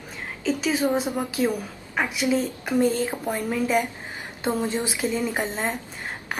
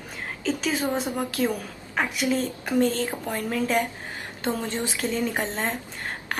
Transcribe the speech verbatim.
इतनी सुबह सुबह क्यों? एक्चुअली मेरी एक अपॉइंटमेंट है तो मुझे उसके लिए निकलना है